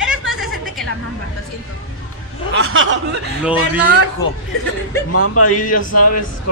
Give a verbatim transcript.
Eres más decente que la Mamba, lo siento. Lo Perdón. dijo. Mamba, y ya sabes.